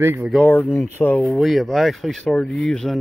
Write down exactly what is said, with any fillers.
big of a garden, so we have actually started using